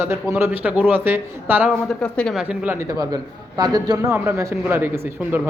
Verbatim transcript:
যাদের পনেরো বিশটা গরু আছে তারাও আমাদের কাছ থেকে মেশিনগুলো নিতে পারবেন, তাদের জন্য আমরা মেশিনগুলো রেখেছি সুন্দরভাবে।